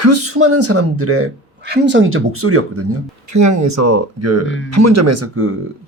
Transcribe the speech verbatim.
그 수많은 사람들의 함성이자 목소리였거든요. 평양에서 그 음. 판문점에서 그